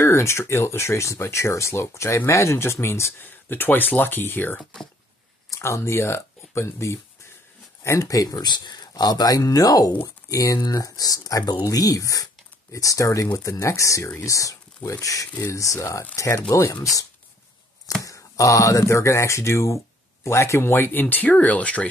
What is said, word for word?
illustrations by Charis Loke, which I imagine just means the twice lucky here on the uh, open the end papers. Uh, but I know in, I believe it's starting with the next series, which is uh, Tad Williams, uh, that they're going to actually do black and white interior illustrations.